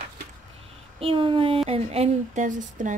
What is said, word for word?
Y mamá, él, él está estresado.